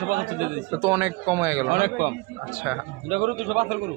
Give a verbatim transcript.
তো অনেক কম হয়ে গেল, অনেক কম। আচ্ছা, দুটো গরু দুশো পাঁচের গরু।